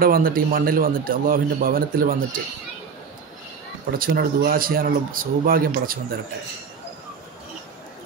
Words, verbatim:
ഇവിടെ വന്നിട്ട് ഈ മണ്ണിൽ വന്നിട്ട് അള്ളാഹുവിൻ്റെ ഭവനത്തിൽ വന്നിട്ട് പടച്ചവനോട് ദുആ ചെയ്യാനുള്ള സൗഭാഗ്യം പടച്ചവൻ തരട്ടെ.